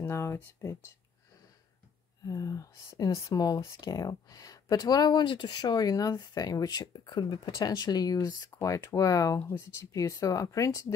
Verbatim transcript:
Now it's a bit uh, in a smaller scale. But what I wanted to show you another thing which could be potentially used quite well with the T P U. So I printed